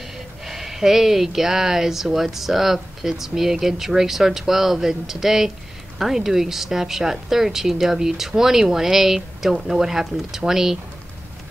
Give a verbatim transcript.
Hey guys, what's up? It's me again, Drakestar twelve, and today I'm doing snapshot thirteen W twenty-one A. Don't know what happened to twenty.